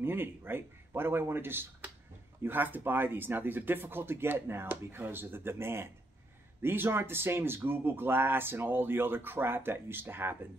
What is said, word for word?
community, right? Why do I want to just, you have to buy these. Now, these are difficult to get now because of the demand. These aren't the same as Google Glass and all the other crap that used to happen.